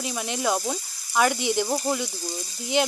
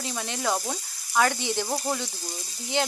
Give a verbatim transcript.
পরিমাণে লবণ আর দিয়ে দেব হলুদ গুঁড়ো দিয়ে